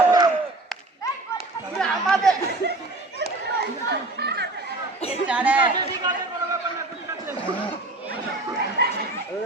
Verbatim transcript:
আমাদের